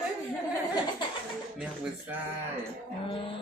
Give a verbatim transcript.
Minyak besar ya. Hmm.